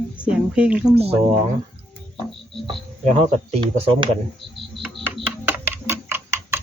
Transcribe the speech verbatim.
เสียงเพลงก็หมดสองแล้วเขาก็ตีผสมกัน